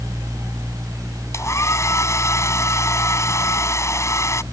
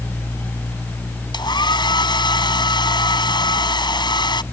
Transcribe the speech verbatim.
(no speech)